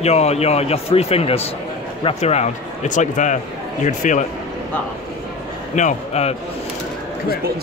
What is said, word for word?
Your, your, your three fingers wrapped around, it's like there. You can feel it. Ah. No, uh...